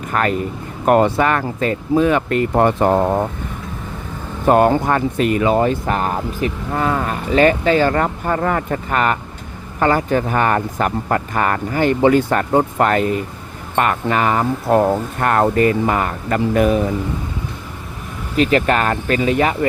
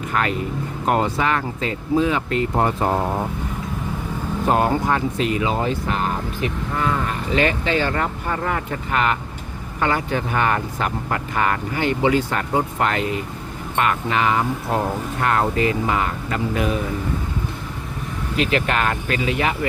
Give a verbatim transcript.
ไข่ก่อสร้างเสร็จเมื่อปีพ.ศ. สองพันสี่ร้อยสามสิบห้า และได้รับพระราชทานพระราชทานสัมปทานให้บริษัทรถไฟปากน้ำของชาวเดนมาร์กดำเนินกิจการเป็นระยะเว